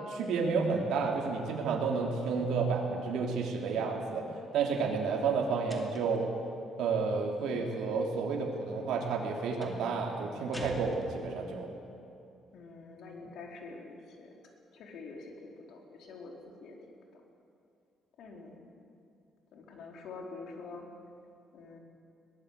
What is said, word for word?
区别没有很大，就是你基本上都能听个百分之六七十的样子，但是感觉南方的方言就呃会和所谓的普通话差别非常大，就听不太懂，基本上就。嗯，那应该是有一些，确实有些听不懂，有些我自己也听不懂。但是怎么可能说，比如说，嗯，